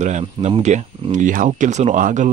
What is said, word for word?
ನಮಗೆ ಯಾವ ಕೆಲಸನೂ ಆಗಲ್ಲ